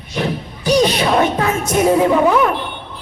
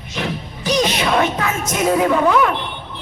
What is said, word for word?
কি শয়তান ছেলে রে বাবা।